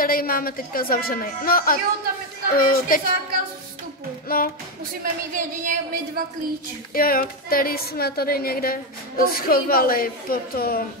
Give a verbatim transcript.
který máme teďka zavřený. No a jo, tam, tam uh, teď zákaz vstupu. No, musíme mít jedině my dva klíč. Jo, jo, který jsme tady někde schovali potom